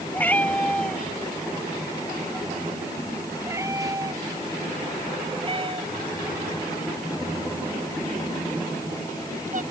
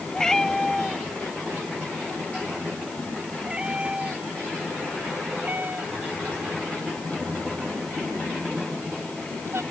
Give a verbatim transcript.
(no speech)